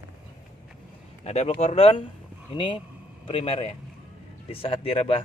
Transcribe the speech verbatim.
Nah, double cordon ini primer ya. Di saat direbah